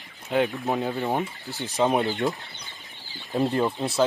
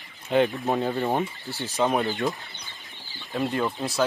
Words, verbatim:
Hey, good morning everyone. This is Samuel Ojo, M D of Inside